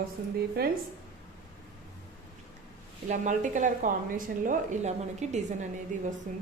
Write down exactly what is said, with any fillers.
వస్తుంది ఫ్రెండ్స్. ఇలా multi colour కాంబినేషన్లో ఇలా మనకి డిజైన్ అనేది వస్తుంది.